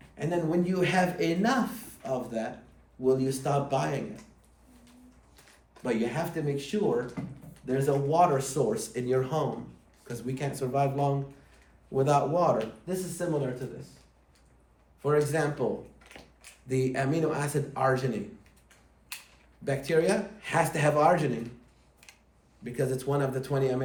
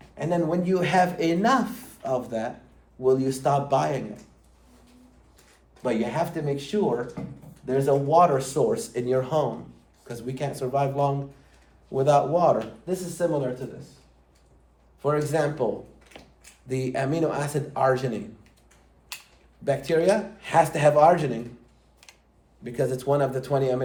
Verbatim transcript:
And then when you have enough of that, will you stop buying it? But you have to make sure there's a water source in your home, because we can't survive long without water. This is similar to this. For example, the amino acid arginine. Bacteria has to have arginine because it's one of the twenty amino